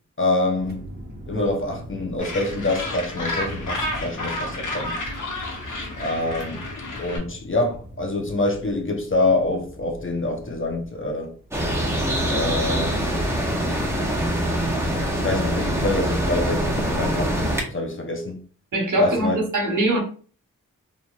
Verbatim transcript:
Ähm, immer darauf achten, aus welchen Gasflaschen, aus welchen Plastikflaschen das Wasser kommt. Ähm, und ja, also zum Beispiel gibt es da auf, auf, den, auf der Sankt, äh, äh, ich weiß nicht, ich glaube, jetzt habe ich es vergessen. Ich glaube, du machst das Sankt Leon.